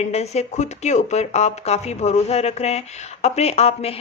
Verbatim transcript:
independence है, खुद के ऊपर आप काफ़ी भरोसा रख रहे हैं, अपने आप में